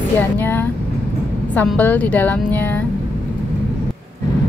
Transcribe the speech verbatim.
isiannya sambal di dalamnya.